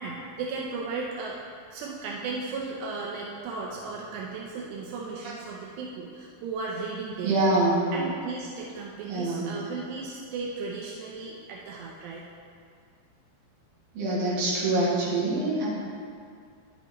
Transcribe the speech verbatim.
They can provide uh, some contentful uh, like thoughts or contentful information for the people who are reading them. And these technologies uh, will be stay traditionally at the heart, right? Yeah, that's true actually.